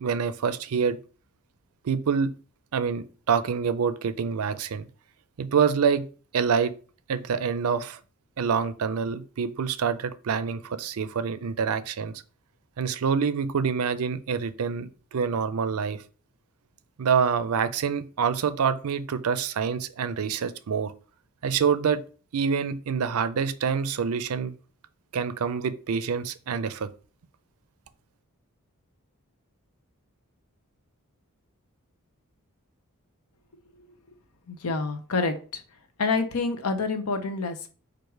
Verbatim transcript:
when I first heard people, I mean, talking about getting vaccinated, it was like a light at the end of a long tunnel. People started planning for safer interactions, and slowly we could imagine a return to a normal life. The vaccine also taught me to trust science and research more. I showed that even in the hardest times, solution can come with patience and effort. Yeah, correct. And I think other important lesson